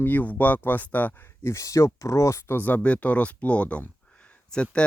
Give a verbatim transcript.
в бакваста і все просто забито розплодом. Це те,